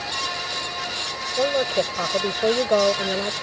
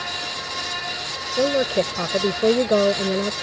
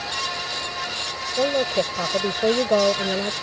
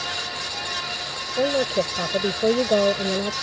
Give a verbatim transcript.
Say your KISS call before you go, and then I'll